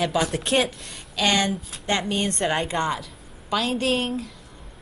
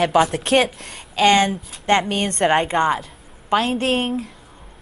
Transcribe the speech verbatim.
I bought the kit, and that means that I got binding,